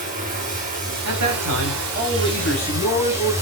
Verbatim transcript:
At that time, all lasers, north or